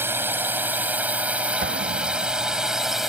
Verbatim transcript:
(no speech)